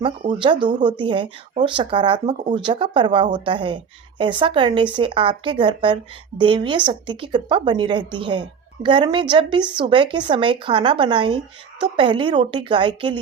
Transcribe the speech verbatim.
नकारात्मक ऊर्जा दूर होती है और सकारात्मक ऊर्जा का प्रवाह होता है। ऐसा करने से आपके घर पर दैवीय शक्ति की कृपा बनी रहती है। घर में जब भी सुबह के समय खाना बनाएं तो पहली रोटी गाय के लिए